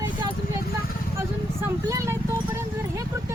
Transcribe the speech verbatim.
अजून वेदना अजून संपलेला नाही तोपर्यंत जर हे कृत्य